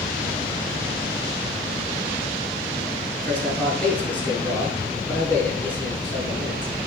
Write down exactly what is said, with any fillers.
First I thought eight was a straight draw, but I waited, listening for several minutes.